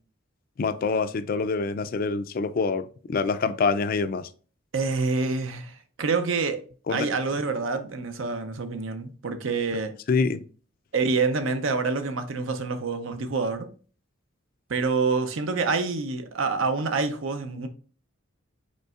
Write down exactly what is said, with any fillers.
Más todo así, todo lo que ven hacer el solo jugador, la- las campañas y demás. Eh, creo que hay Correcto. algo de verdad en esa, en esa opinión, porque Sí, evidentemente ahora lo que más triunfa son los juegos multijugador, pero siento que hay, a- aún hay juegos de mu-